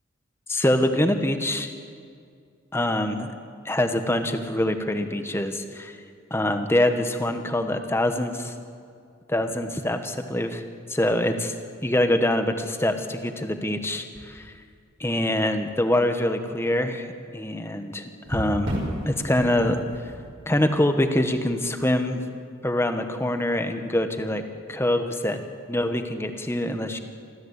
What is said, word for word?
So Laguna Beach um, has a bunch of really pretty beaches. Um, they had this one called a thousand thousand steps, I believe. So it's you got to go down a bunch of steps to get to the beach, and the water is really clear, and um, it's kind of kind of cool because you can swim around the corner and go to like coves that nobody can get to unless you